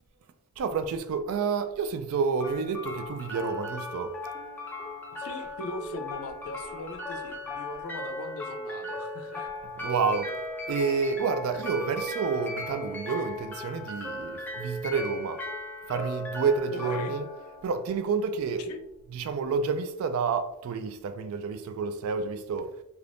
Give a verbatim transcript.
Ciao Francesco, eh, io ho sentito, mi avevi detto che tu vivi a Roma, giusto? Sì, ti confermo Matte, assolutamente sì, vivo a Roma da quando sono nato. Wow. E guarda, io verso metà luglio ho intenzione di visitare Roma, farmi due o tre Ok, giorni, però tieni conto che, sì, diciamo, l'ho già vista da turista, quindi ho già visto il Colosseo, ho già visto